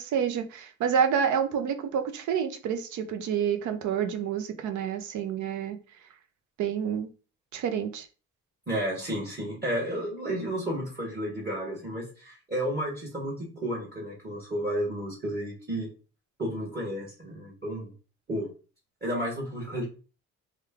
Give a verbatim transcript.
seja. Mas a Gaga é um público um pouco diferente para esse tipo de cantor, de música, né? Assim, é bem diferente. É, sim, sim. É, eu, eu não sou muito fã de Lady Gaga, assim, mas é uma artista muito icônica, né? Que lançou várias músicas aí que todo mundo conhece, né? Então, pô, ainda mais no público